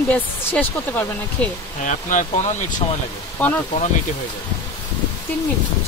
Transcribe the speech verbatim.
বেশ শেষ করতে পারবেন না খেয়ে? হ্যাঁ, আপনার পনেরো মিনিট সময় লাগে। পনেরো মিনিটে হয়ে যাবে। তিন মিনিট